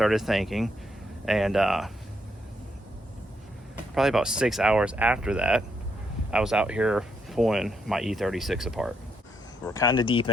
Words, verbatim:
started thinking, and uh, probably about six hours after that, I was out here pulling my E thirty-six apart. We're kind of deep